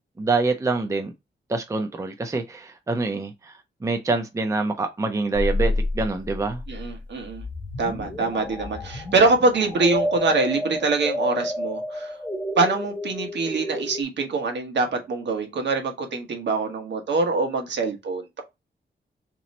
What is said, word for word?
Diet lang din, ta's control kasi ano, eh, may chance din na maka maging diabetic gano'n, 'di ba? Mm, mm. Tama, tama din naman. Pero kapag libre yung kunwari libre talaga yung oras mo, paano mo pinipili na isipin kung ano yung dapat mong gawin? Kunwari magkutingting ba ako ng motor o mag-cellphone?